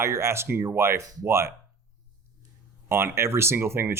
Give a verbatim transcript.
Now you're asking your wife what? On every single thing that